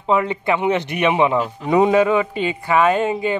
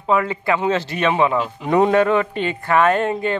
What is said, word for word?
पढ़ लिख के हम एसडीएम बनब। नून रोटी खाएंगे